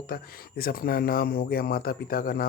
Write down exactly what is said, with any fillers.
जैसे अपना नाम हो गया, माता पिता का नाम